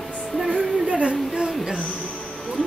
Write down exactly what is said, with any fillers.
No, no, no, no, no.